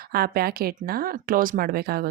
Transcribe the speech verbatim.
ಆ ಪ್ಯಾಕೆಟ್ನ ಕ್ಲೋಸ್ ಮಾಡಬೇಕಾಗುತ್ತೆ.